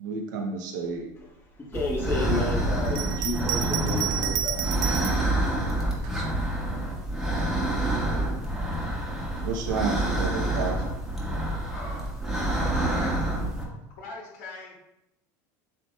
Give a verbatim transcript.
We come to say. You came to say it mankind. You What's wrong with that?